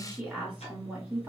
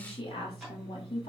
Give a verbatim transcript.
She asked him what he